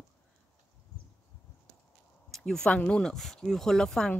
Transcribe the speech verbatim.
อยู่ฝั่งนู่นอ่ะอยู่คนละฝั่ง